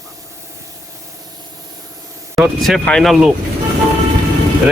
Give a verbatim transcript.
হচ্ছে final look.